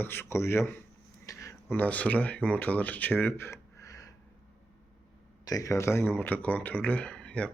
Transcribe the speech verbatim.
Su koyacağım. Ondan sonra yumurtaları çevirip tekrardan yumurta kontrolü yap.